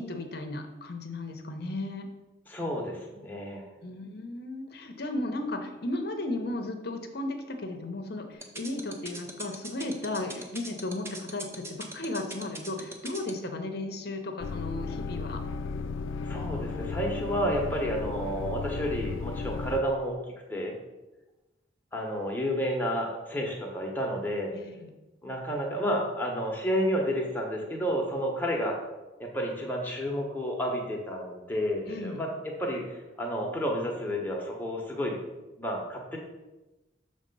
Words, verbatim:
トみたいな感じなんですかね。そうですね。うーん。じゃあもうなんか、今までにもずっと打ち込んできたけれども、そのエリートって言いますか、優れた技術を持った方たちばっかりが集まると、どうでしたかね、練習とかその日々は。そうですね、最初はやっぱりあの、私よりもちろん体も大きくて、あの、有名な選手とかいたので、ええ。なかなか、まあ、あの、試合には出れてたんですけど、その彼がやっぱり一番注目を浴びてたので、ええ。まあ、やっぱりあの、プロを目指す上ではそこをすごい、まあ、勝手